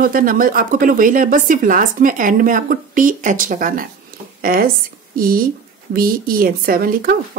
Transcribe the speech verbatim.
होता है नंबर, आपको पहले वही लगा, बस सिर्फ लास्ट में एंड में आपको टी एच लगाना है, S E V E N, seven लिखा